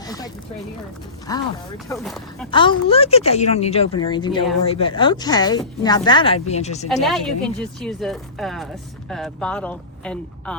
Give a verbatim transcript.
In fact, it's right here. Oh. Oh, look at that. You don't need to open it or anything, yeah. Don't worry. But okay. Now that I'd be interested in. And that you can just use a, a, a bottle and... Um,